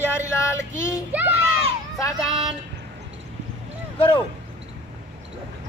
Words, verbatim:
बिहारी लाल की जय। सावधान करो।